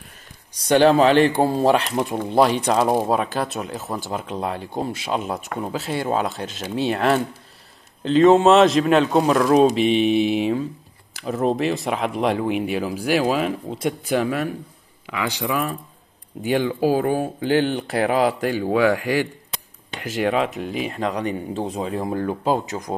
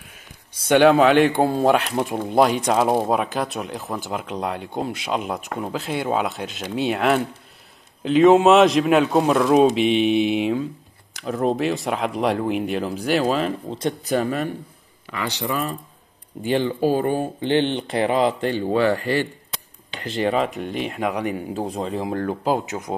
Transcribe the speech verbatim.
السلام عليكم ورحمة الله تعالى وبركاته. الإخوان تبارك الله عليكم، إن شاء الله تكونوا بخير وعلى خير جميعا. اليوم جبنا لكم الروبي الروبي وصراحة الله الوين ديالو مزيوان، وتتمن عشرة ديال الأورو للقراط الواحد. الحجيرات اللي حنا غادي ندوزو عليهم اللوبا وتشوفوا